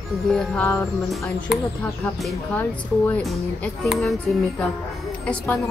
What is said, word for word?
Wir haben einen schönen Tag gehabt in Karlsruhe und in Ettingen sind mit der S-Bahn